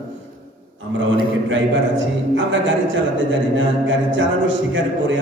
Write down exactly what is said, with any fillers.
আমরা অনেকে ড্রাইভার আছি, আমরা গাড়ি চালাতে জানি না, গাড়ি চালানো শেখার পরে